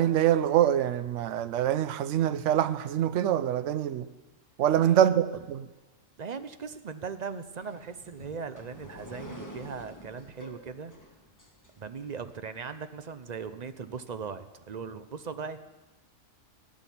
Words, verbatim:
اللي هي الغ... يعني ما- الاغاني الحزينه اللي فيها لحن حزين وكده، ولا الاغاني ال... ولا من ده لده؟ لا هي مش قصة من ده لده، بس أنا بحس إن هي الأغاني الحزين اللي فيها كلام حلو كده بميل لي أكتر. يعني عندك مثلا زي أغنية البوصلة ضاعت، اللي هو البوصلة ضاعت